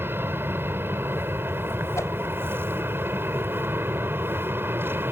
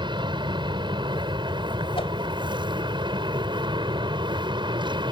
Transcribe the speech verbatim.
(no speech)